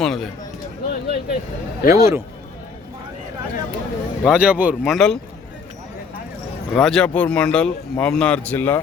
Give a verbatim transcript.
మనది ఏ ఊరు? రాజాపూర్ మండల్, రాజాపూర్ మండల్, మామ్నార్ జిల్లా.